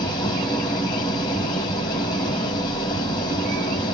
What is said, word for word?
(no speech)